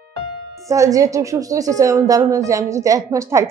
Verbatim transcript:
Sir যেহেতু সুস্থ হয়েছে স্যার, দারুণ হয়েছে। আমি যদি এক মাস থাকতে